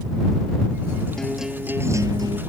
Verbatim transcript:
(no speech)